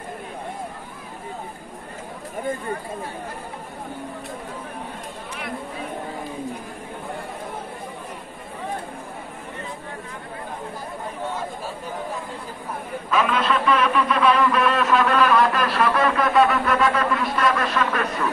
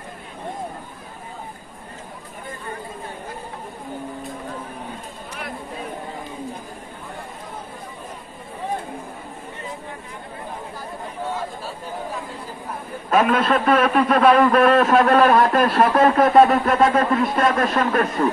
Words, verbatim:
আমরা সত্যি ঐতিহ্যবাহী গরু ছাগলের হাটের সকলকে তাদের ক্রেতাদের দৃষ্টি আকর্ষণ করছি।